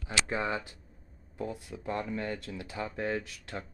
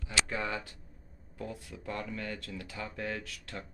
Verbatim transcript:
I've got both the bottom edge and the top edge tucked